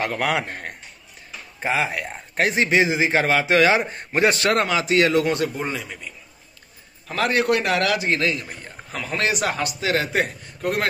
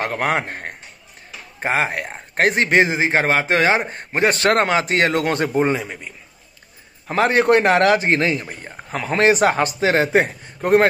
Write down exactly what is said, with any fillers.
भगवान है। क्या है यार, कैसी बेइज्जती करवाते हो यार, मुझे शर्म आती है लोगों से बोलने में भी। हमारी ये कोई नाराजगी नहीं है भैया, हम हमेशा हंसते रहते हैं, क्योंकि मैं